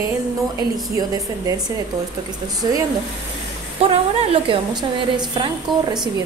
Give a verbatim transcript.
él no eligió defenderse de todo esto que está sucediendo. Por ahora lo que vamos a ver es Franco recibiendo